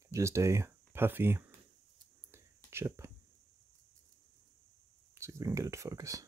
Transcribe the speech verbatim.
just a puffy chip. Let's see if we can get it to focus.